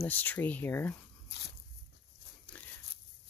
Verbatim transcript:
this tree here.